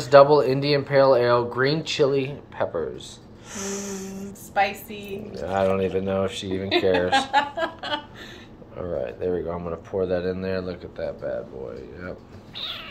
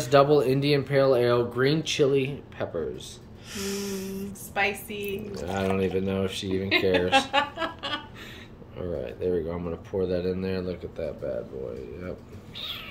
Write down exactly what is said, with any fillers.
Double Indian Pale Ale, green chili peppers. Mm, spicy. I don't even know if she even cares. All right, there we go. I'm going to pour that in there. Look at that bad boy. Yep.